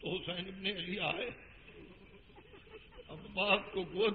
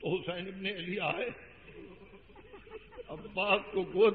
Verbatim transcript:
तो हुसैन इब्ने अली आए, अब्बास को गोद